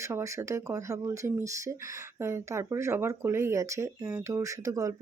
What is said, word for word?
সবার সাথে কথা বলছে, মিশছে, তারপরে সবার কোলেই গেছে, তো ওর সাথে গল্প